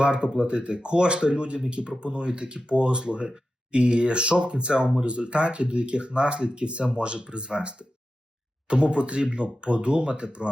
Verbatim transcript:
варто платити кошти людям, які пропонують такі послуги, і що в кінцевому результаті, до яких наслідків це може призвести. Тому потрібно подумати про